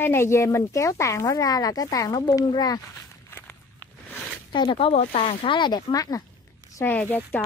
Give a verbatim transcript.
Cây này về mình kéo tàn nó ra là cái tàn nó bung ra. Cây này có bộ tàn khá là đẹp mắt nè, xòe ra tròn.